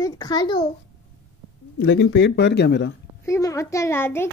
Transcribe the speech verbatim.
खा लो। लेकिन पेट भर गया मेरा। फिर माता ला दे।